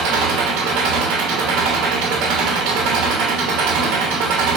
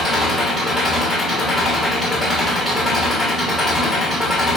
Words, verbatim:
(no speech)